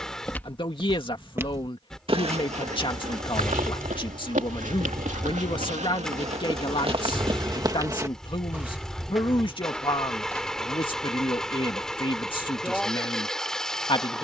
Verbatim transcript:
And though years have flown, you may perchance recall a black gypsy woman who, when you were surrounded with gay gallants, with dancing plumes, perused your palm, and whispered in your ear the favoured suitor's name, added